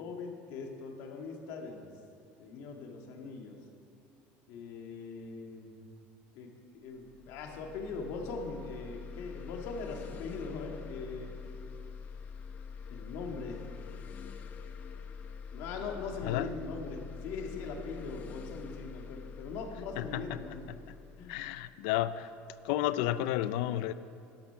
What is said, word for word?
Hobbit, que es protagonista del Señor de los Anillos. Eh, eh, eh, ah, su apellido, Bolsón. Eh, eh, Bolsón era su apellido, ¿no? Eh, el nombre. Ah, no, no se me olvida el nombre. Sí, sí, el apellido, Bolsón, sí, me acuerdo. Pero no, no se me olvida el nombre. Ya, ¿cómo no te acuerdas el nombre?